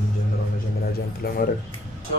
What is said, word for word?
ጀምረው መጀመሪያ ጃምፕ ለማድረግ